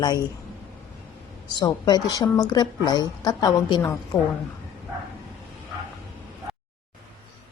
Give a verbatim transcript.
So, pwede siyang mag-reply, tatawag din ng phone.